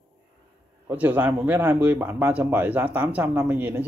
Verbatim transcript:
Có chiều dài một mét hai mươi, bản ba chấm bảy, giá tám trăm năm mươi nghìn anh chị.